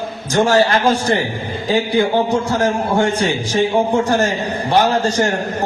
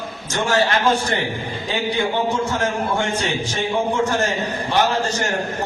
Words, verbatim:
জুলাই আগস্টে একটি অভ্যুত্থান হয়েছে, সেই অভ্যুত্থানে বাংলাদেশের